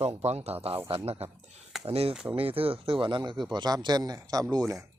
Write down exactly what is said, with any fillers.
ต้องฟังถ่าๆกันนะครับอันนี้ตรงนี้ถือถือว่านั้นก็คือพอสามเส้นเนี่ยสามรูเนี่ย